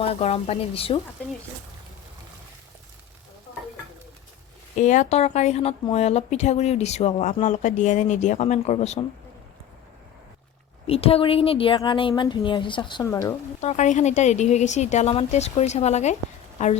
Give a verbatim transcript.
মই গৰম পানী দিছোঁ। এয়া তৰকাৰীখনত মই অলপ পিঠাগুড়িও দিছোঁ আকৌ, আপোনালোকে দিয়ে নে নিদিয়ে কমেণ্ট কৰিবচোন। পিঠাগুড়িখিনি দিয়াৰ কাৰণে ইমান ধুনীয়া হৈছে চাওকচোন বাৰু। তৰকাৰীখন এতিয়া ৰেডি হৈ গৈছে, এতিয়া অলপমান টেষ্ট কৰি চাব লাগে আৰু